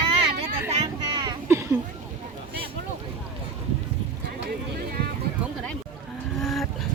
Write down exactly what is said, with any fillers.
เดือนละสามค่ะ